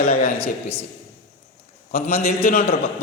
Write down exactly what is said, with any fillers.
ఎలాగా అని చెప్పేసి కొంతమంది వెళ్తూనే ఉంటారు